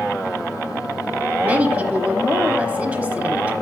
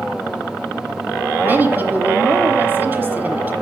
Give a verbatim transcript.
Many people were more or less interested in the